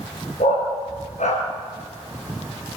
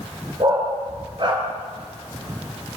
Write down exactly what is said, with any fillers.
(no speech)